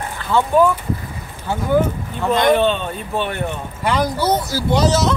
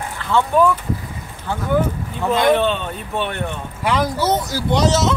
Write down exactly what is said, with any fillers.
Hamburg, Hangul, Iboyo, Iboyo. Hangul, Iboyo.